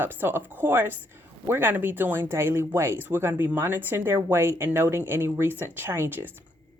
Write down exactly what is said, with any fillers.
So of course, we're going to be doing daily weights. We're going to be monitoring their weight and noting any recent changes.